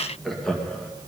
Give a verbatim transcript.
(no speech)